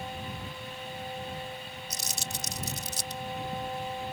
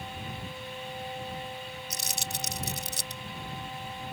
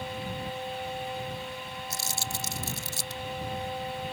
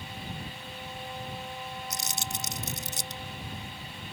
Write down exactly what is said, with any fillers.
(no speech)